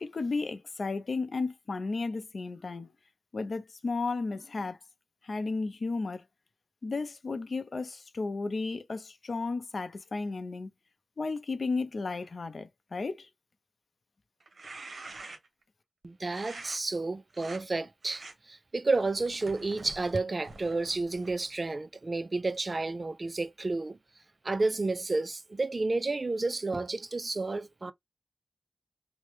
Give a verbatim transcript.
It could be exciting and funny at the same time, with that small mishaps adding humor. This would give a story a strong, satisfying ending while keeping it lighthearted, right? That's so perfect. We could also show each other characters using their strength. Maybe the child notices a clue, others misses. The teenager uses logics to solve